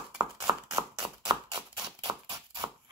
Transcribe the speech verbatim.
(no speech)